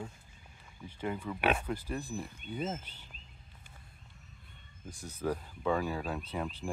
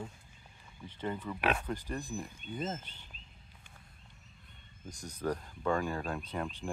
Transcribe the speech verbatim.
It's time for breakfast, isn't it? Yes. This is the barnyard on Camps Neck.